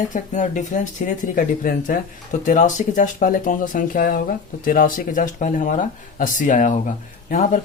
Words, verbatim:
देख सकते हैं डिफरेंस थ्री थ्री का डिफरेंस है, तो तिरासी के जस्ट पहले कौन सा संख्या आया होगा, तो तिरासी के जस्ट पहले हमारा अस्सी आया होगा। यहाँ पर